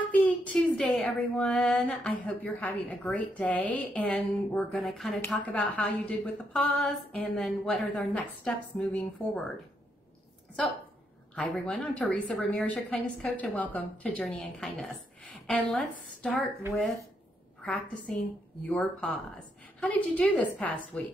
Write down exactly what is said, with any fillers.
Happy Tuesday, everyone. I hope you're having a great day, and we're going to kind of talk about how you did with the pause and then what are the next steps moving forward. So, hi everyone, I'm Teresa Ramirez, your kindness coach, and welcome to Journey in Kindness. And let's start with practicing your pause. How did you do this past week?